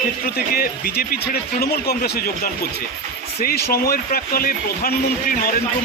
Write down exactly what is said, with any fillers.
ক্ষেত্র থেকে বিজেপি ছেড়ে তৃণমূল কংগ্রেসে যোগদান করছে। সেই সময়ের প্রাক্কালে প্রধানমন্ত্রী নরেন্দ্র